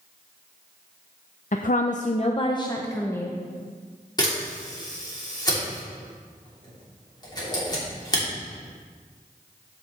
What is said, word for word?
I promise you nobody shan't come near.